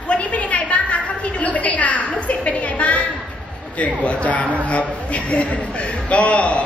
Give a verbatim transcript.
วันนี้เป็นยังไงบ้างคะเท่าที่ดูบรรยากาศลูกศิษย์เป็นยังไงบ้างเก่งกว่าอาจารย์นะครับก็